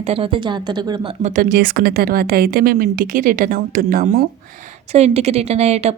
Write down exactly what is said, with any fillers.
తర్వాత జాతర కూడా మొత్తం చేసుకున్న తర్వాత అయితే మేము ఇంటికి రిటర్న్ అవుతున్నాము. సో ఇంటికి రిటర్న్ అయ్యేటప్పుడు